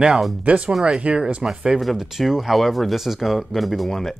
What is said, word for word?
Now, this one right here is my favorite of the two. However, this is going to be the one that